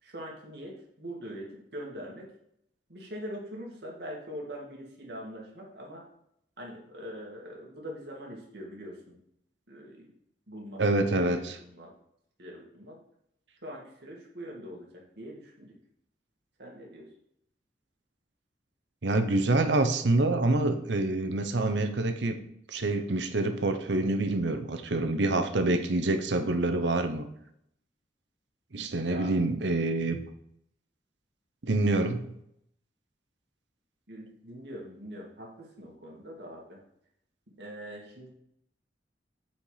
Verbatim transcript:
Şu anki niyet burada öğretip göndermek. Bir şeyler oturursa belki oradan birisiyle anlaşmak ama hani e, bu da bir zaman istiyor biliyorsun. E, bulmak, Evet, evet. bulmak, bulmak. Şu anki süreç bu yönde olacak diye düşündük. Sen ne diyorsun? Ya güzel aslında ama e, mesela Amerika'daki şey müşteri portföyünü bilmiyorum. Atıyorum bir hafta bekleyecek sabırları var mı? İşte ne Ya bileyim e, dinliyorum. dinliyorum, dinliyorum. Haklısın o konuda da abi. Ee, şimdi